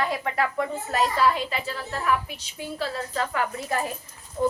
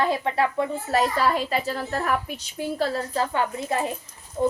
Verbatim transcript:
आहे, पटापट उचलायचा आहे. त्याच्यानंतर हा पीच पिंक कलरचा फॅब्रिक आहे.